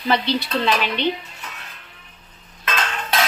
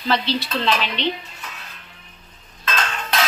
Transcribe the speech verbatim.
మగ్గించుకుందామండి.